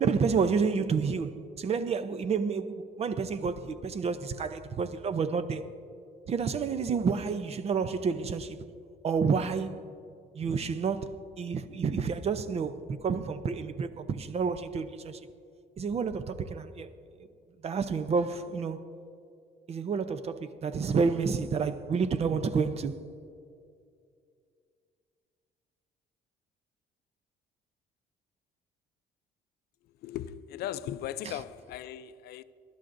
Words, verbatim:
Maybe the person was using you to heal. Similarly, when the person got healed, the person just discarded because the love was not there. So there are so many reasons why you should not rush into a relationship, or why you should not, if if, if you are just you know recovering from break, a breakup, you should not rush into a relationship. It's a whole lot of topic and that has to involve, you know, it's a whole lot of topic that is very messy that I really do not want to go into. Yeah, that's good. But I think I've, I